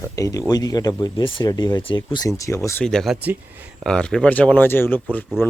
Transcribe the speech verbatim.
এই ওই দিকে একটা বেশ রেডি হয়েছে একুশ ইঞ্চি, অবশ্যই দেখাচ্ছি। আর পেপার চাপানো হয়েছে, এগুলো পুরো পুরোনো